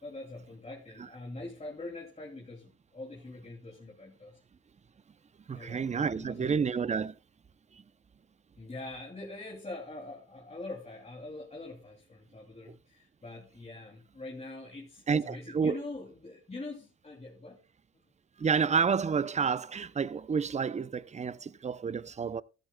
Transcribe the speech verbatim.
Oh, that's a full package. A nice pack, very nice pack because all the hurricanes doesn't affect us. Okay, And nice. I didn't know that. yeah, th- it's a, a, a, a lot of fa- a, a a lot of facts for El Salvador, but yeah, right now it's And it's amazing. You know, th- you know, s- uh, yeah, what? yeah, no, I was about to ask, like, which like is the kind of typical food of Salvador?